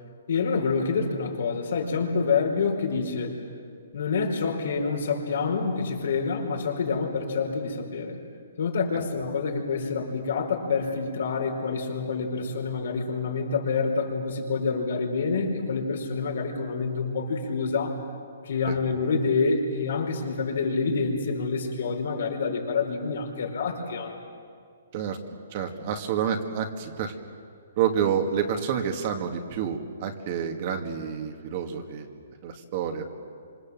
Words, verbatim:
E allora volevo chiederti una cosa, sai, c'è un proverbio che dice: "Non è ciò che non sappiamo che ci frega, ma ciò che diamo per certo di sapere." Secondo te questa è una cosa che può essere applicata per filtrare quali sono quelle persone magari con una mente aperta, con cui si può dialogare bene, e quelle persone magari con una mente un po' più chiusa, che hanno le loro idee e anche se mi fai vedere le evidenze non le schiodi magari da dei paradigmi anche errati che hanno. Certo, certo, assolutamente, anzi per proprio le persone che sanno di più, anche grandi filosofi della storia,